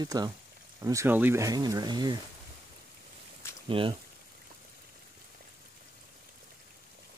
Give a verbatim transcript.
Though I'm just gonna leave it hanging right here, you know.